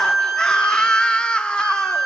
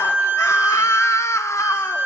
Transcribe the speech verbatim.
(no speech)